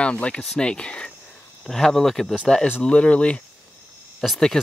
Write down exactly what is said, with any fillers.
Like a snake. But have a look at this. That is literally as thick as